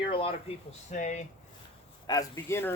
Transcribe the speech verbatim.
hear a lot of people say, as beginners,